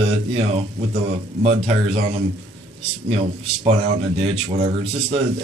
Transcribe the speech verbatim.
you know, with the mud tires on them, you know, spun out in a ditch, whatever. It's just a